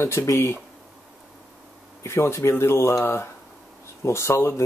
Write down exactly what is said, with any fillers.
to be, if you want to be a little uh, more solid,